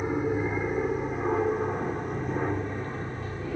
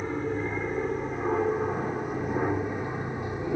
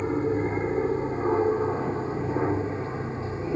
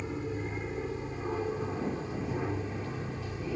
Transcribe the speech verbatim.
(no speech)